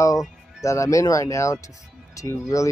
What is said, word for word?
that I'm in right now to to really